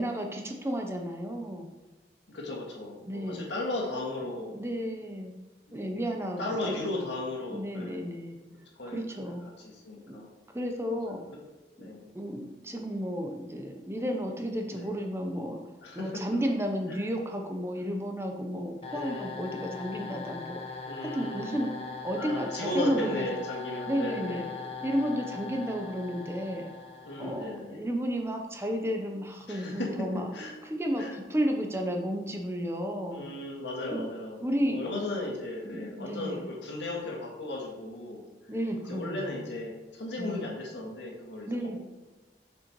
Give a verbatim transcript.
나라가 기축통화잖아요. 그쵸, 그쵸. 네. 사실 달러 다음으로 네. 네 위안화 달러, 유로 다음으로 네네네. 그렇죠. 같이 있으니까. 그래서 네. 음 지금 뭐 이제 미래는 어떻게 될지 모르지만 뭐, 뭐 잠긴다면 뉴욕하고 뭐 일본하고 뭐 포항하고 어디가 잠긴다던가 하여튼 무슨 어딘가 자세는 모르겠어요. 네네네. 일본도 잠긴다고 그러는데 어 일본이 막 자위대를 막 무슨 더 막 크게 막 부풀리고 있잖아요, 몸집을요. 음 맞아요, 맞아요. 우리 얼마 전에 이제 네 완전 네네. 그 군대 형태로 바꿔 가지고 네 이제 원래는 그러니까요. 이제 선제 공격이 네. 안 됐었는데 그걸 이제 네. 뭐